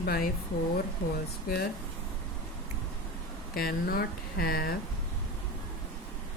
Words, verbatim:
by four whole square cannot have